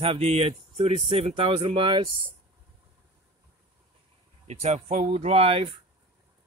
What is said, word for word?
have the uh, thirty-seven thousand miles. It's a four-wheel drive.